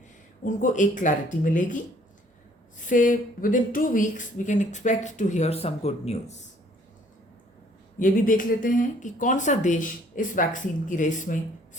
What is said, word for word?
उनको एक क्लैरिटी मिलेगी. Say within two weeks we can expect to hear some good news. ये भी देख लेते हैं कि कौन सा देश इस वैक्सीन की रेस में